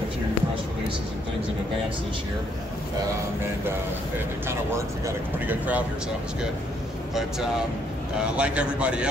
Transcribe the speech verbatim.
Your press releases and things in advance this year, um, and uh, it, it kind of worked. We got a pretty good crowd here, so that was good. But um, uh, like everybody else,